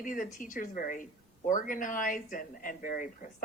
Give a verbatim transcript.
maybe the teacher's very organized and, and very precise.